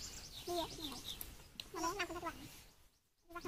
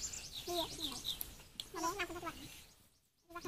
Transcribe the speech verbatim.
Ini ya, ini. Ngomong langsung keluar.